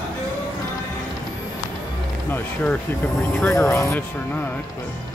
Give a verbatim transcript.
Not sure if you can re-trigger on this or not, but